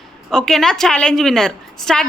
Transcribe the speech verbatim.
ఓకేనా? Challenge winner start.